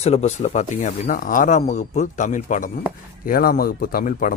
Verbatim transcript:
சிலபஸில் பார்த்தீங்க அப்படின்னா ஆறாம் வகுப்பு தமிழ் பாடமும் ஏழாம் வகுப்பு தமிழ் பாடம்